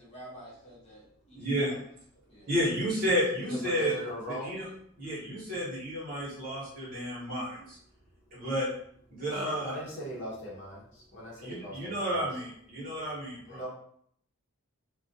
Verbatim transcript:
The rabbi said that. Yeah. Yeah, you said, you said, the Edom, yeah, you said the Edomites lost their damn minds. But the. Uh, I didn't say they lost their minds. When I said you, they lost you know their what minds. I mean. You know what I mean, bro. No.